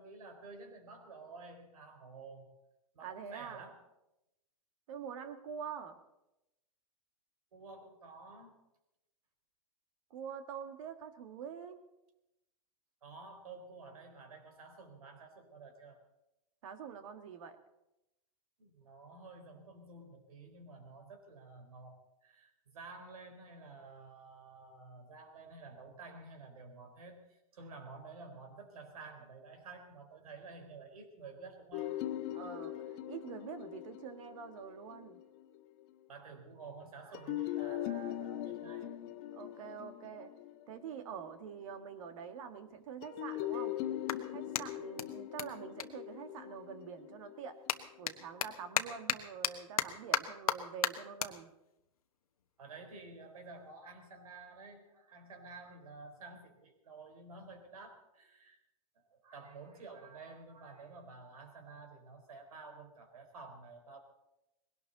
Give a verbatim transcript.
nghĩ là tươi nhất miền Bắc rồi, tha hồ. Mà à, thế khỏe à? lắm. Tôi muốn ăn cua. Cua cũng có. Cua, tôm, tiếc các thứ ấy. Có, tôm cua ở đây, mà ở đây có sá sùng, bán sá sùng bao giờ chưa? Sá sùng là con gì vậy? Nó hơi giống tôm giun một tí nhưng mà nó rất là ngọt. Rang lên hay là rang lên hay là nấu canh hay là đều ngọt hết. Chung là món đấy là món rất là sang ở đây đại khách, mà tôi thấy là hình như là ít người biết đúng không? Ờ, ít người biết bởi vì tôi chưa nghe bao giờ luôn. Bà thử Google con sá sùng đi là biết ngay. Ok ok. Thế thì ở thì mình ở đấy là mình sẽ thuê khách sạn đúng không? Khách sạn chắc là mình sẽ thuê cái khách sạn nào gần biển cho nó tiện. Buổi sáng ra tắm luôn, xong rồi ra tắm biển, xong rồi về cho nó gần. Ở đấy thì bây giờ có Angsana đấy. Angsana thì là sang xịn xịn rồi nhưng nó hơi bị đắt, tầm bốn triệu một đêm. Nhưng mà nếu mà vào Angsana thì nó sẽ bao luôn cả cái phòng này, bao